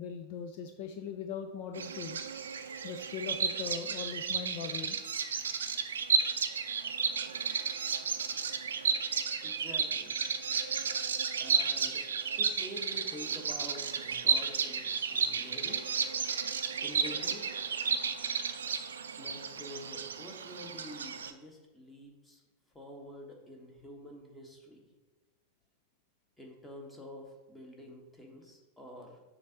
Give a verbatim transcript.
Well, those especially without modern tools, the scale of it uh, all is mind-boggling. Exactly. And it made me think about historical engineering in general. Like, uh, what were the biggest leaps forward in human history in terms of building things or